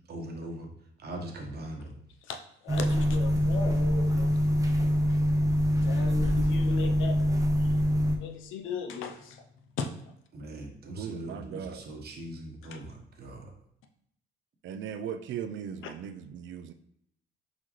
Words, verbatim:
over and over. I'll just combine them. I just don't know. And usually that make it see the uglies. Man, them cigarettes are so cheesy. Oh my God. And then what killed me is when niggas been using